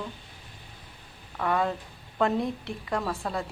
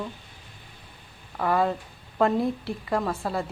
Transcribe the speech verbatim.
আর paneer tikka মশলা